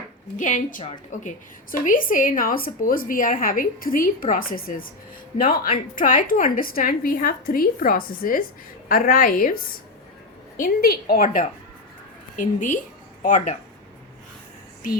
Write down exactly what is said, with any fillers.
Gantt chart. Okay, so we say now suppose we are having three processes. Now un- try to understand, we have three processes arrives in the order in the order P